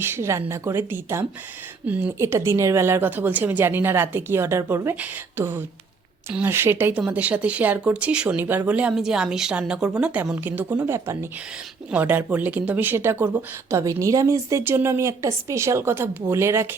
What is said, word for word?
রান্না করে দিতাম। এটা দিনের বেলার কথা বলছি, আমি জানি না রাতে কি অর্ডার পড়বে, তো সেটাই তোমাদের সাথে শেয়ার করছি। শনিবার বলে আমি যে আমিষ রান্না করব না তেমন কিন্তু কোনো ব্যাপার নেই, অর্ডার পড়লে কিন্তু আমি সেটা করব। তবে নিরামিষদের জন্য আমি একটা স্পেশাল কথা বলে রাখি,